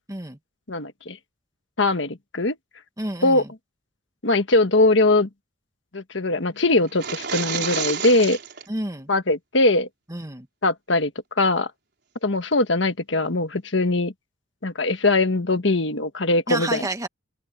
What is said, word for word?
うん。なんだっけ、ターメリックうんうん。を、まあ一応同量ずつぐらい、まあチリをちょっと少なめぐらいでうん。混ぜてうん。使ったりとか、あともうそうじゃないときはもう普通になんか エスアンドビー のカレー粉あ、みたいなはいはいはい。